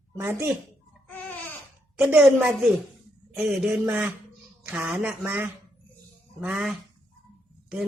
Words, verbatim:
มาสิก็เดินมาสิเออเดินมาขาน่ะมามาเดิน